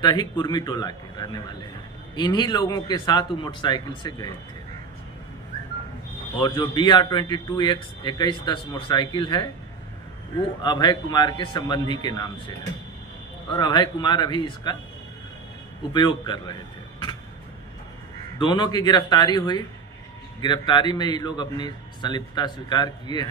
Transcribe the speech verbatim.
तही कुर्मी टोला के रहने वाले हैं। इन्हीं लोगों के साथ वो मोटरसाइकिल से गए थे। और जो B are twenty two x इक्कीस दस मोटरसाइकिल है वो अभय कुमार के संबंधी के नाम से है और अभय कुमार अभी इसका उपयोग कर रहे थे। दोनों की गिरफ्तारी हुई। गिरफ्तारी में ये लोग अपनी संलिप्तता स्वीकार किए हैं।